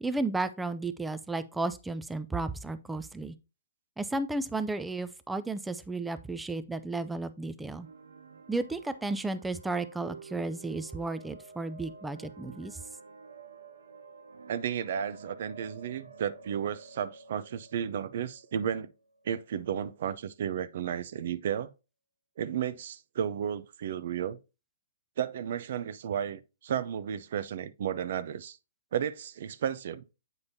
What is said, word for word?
Even background details like costumes and props are costly. I sometimes wonder if audiences really appreciate that level of detail. Do you think attention to historical accuracy is worth it for big budget movies? I think it adds authenticity that viewers subconsciously notice, even if you don't consciously recognize a detail. It makes the world feel real. That immersion is why some movies resonate more than others. But it's expensive.